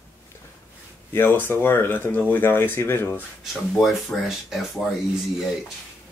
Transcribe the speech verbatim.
Yo, what's the word? Let them know who we got on A C Visuals. It's your boy Fresh, F R E Z H.